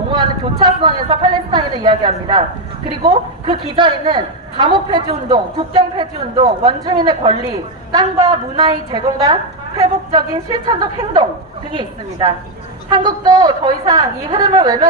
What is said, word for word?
공허하는 교차선에서 팔레스타인을 이야기합니다. 그리고 그 기자인은 감옥 폐지운동, 국경 폐지운동, 원주민의 권리, 땅과 문화의 제공과 회복적인 실천적 행동 등이 있습니다. 한국도 더 이상 이 흐름을 외면